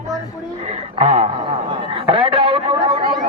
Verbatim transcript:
हा right out